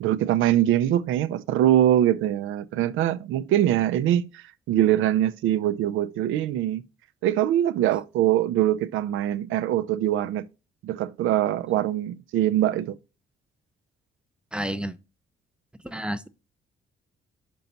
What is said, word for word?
dulu kita main game tuh kayaknya kok seru gitu ya. Ternyata mungkin ya ini gilirannya si bocil-bocil ini. Tapi kamu ingat nggak waktu dulu kita main R O tuh di warnet dekat eh, warung si Mbak itu? Ah, ingat Mas.